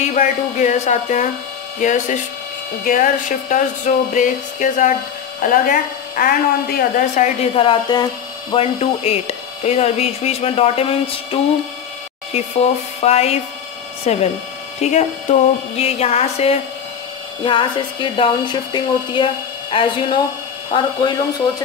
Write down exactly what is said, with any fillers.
Three by two gears आते हैं, gear gear shifters जो ब्रेक्स के साथ अलग है। And on the other side इधर आते हैं वन टू एट, तो इधर बीच बीच में dot means to three four five seven, ठीक है। तो ये यहाँ से यहाँ से इसकी डाउन शिफ्टिंग होती है एज यू नो। और कोई लोग सोच